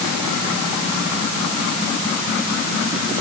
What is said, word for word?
(no speech)